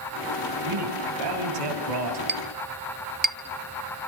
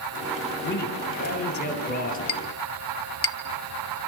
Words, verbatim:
Winning, Valley Tail Cross.